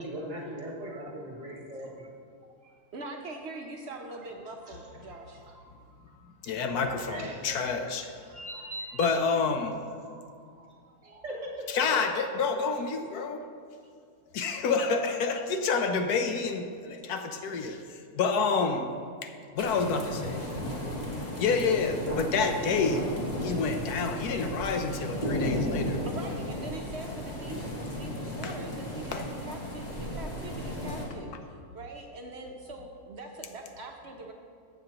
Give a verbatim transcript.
Well, at the airport, that would be great. So. No, I can't hear you. You sound a little bit muffled, Josh. Yeah, that microphone trash. But um, God, bro, go on mute, bro. He's trying to debate in the cafeteria. But um, what I was about to say. Yeah, yeah. But that day he went down. He didn't rise until three days later.